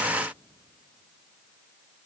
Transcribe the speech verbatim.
(no speech)